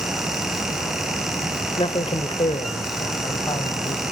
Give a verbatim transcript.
Nothing can be clearer than finding you.